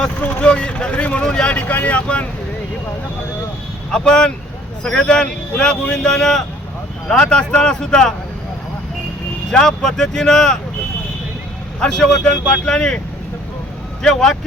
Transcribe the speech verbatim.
वस्त्र उद्योग नगरी म्हणून या ठिकाणी आपण आपण सगळेजण पुन्हा गोविंदानं राहत असताना सुद्धा ज्या पद्धतीनं हर्षवर्धन पाटलांनी जे वाक्य